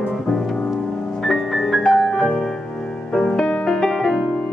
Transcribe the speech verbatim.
(no speech)